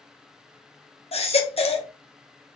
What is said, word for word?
(no speech)